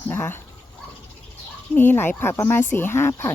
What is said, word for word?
นะคะมีหลายผักประมาณ สี่ห้า ผัก